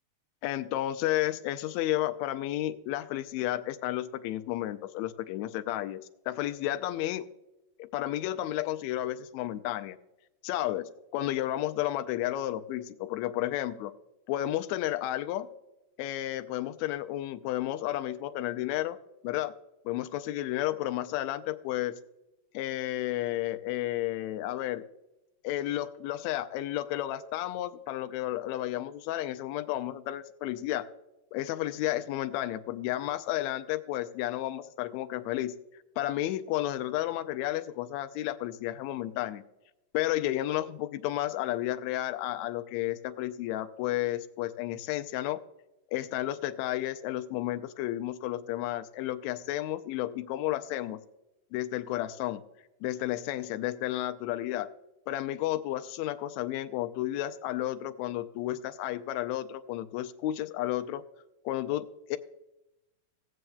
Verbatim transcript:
Entonces, eso se lleva, para mí, la felicidad está en los pequeños momentos, en los pequeños detalles. La felicidad también, para mí yo también la considero a veces momentánea, ¿sabes? Cuando ya hablamos de lo material o de lo físico, porque, por ejemplo, podemos tener algo, eh, podemos tener un, podemos ahora mismo tener dinero, ¿verdad? Podemos conseguir dinero, pero más adelante, pues, eh, eh, a ver, en lo, lo, o sea, en lo que lo gastamos, para lo que lo, lo vayamos a usar, en ese momento vamos a tener esa felicidad. Esa felicidad es momentánea, porque ya más adelante, pues ya no vamos a estar como que feliz. Para mí, cuando se trata de los materiales o cosas así, la felicidad es momentánea. Pero ya yéndonos un poquito más a la vida real, a, a lo que es la felicidad, pues, pues en esencia, ¿no? Está en los detalles, en los momentos que vivimos con los demás, en lo que hacemos y, lo, y cómo lo hacemos, desde el corazón, desde la esencia, desde la naturalidad. Para mí, cuando tú haces una cosa bien, cuando tú ayudas al otro, cuando tú estás ahí para el otro, cuando tú escuchas al otro, cuando tú